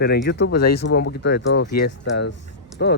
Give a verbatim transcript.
Pero en YouTube pues ahí subo un poquito de todo, fiestas, todo.